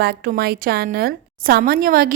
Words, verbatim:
Back to my channel. ಸಾಮಾನ್ಯವಾಗಿ